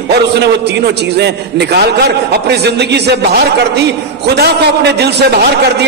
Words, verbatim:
और उसने वो तीनों चीजें निकालकर अपनी जिंदगी से बाहर कर दी, खुदा को अपने दिल से बाहर कर दिया।